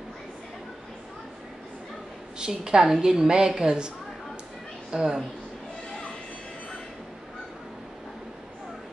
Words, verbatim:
She kind of getting mad because uh,